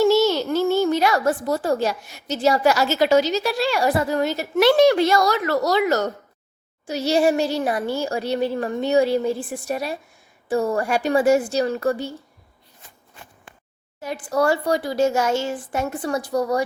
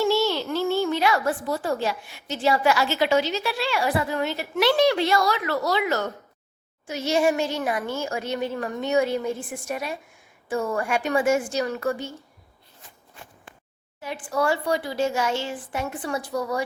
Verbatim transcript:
नहीं नहीं नहीं मीरा बस बहुत हो गया। फिर यहाँ पे आगे कटोरी भी कर रहे हैं और साथ में मम्मी कर, नहीं नहीं भैया और लो और लो। तो ये है मेरी नानी और ये मेरी मम्मी और ये मेरी सिस्टर है। तो हैप्पी मदर्स डे उनको भी। That's all for today guys, thank you so much for watching.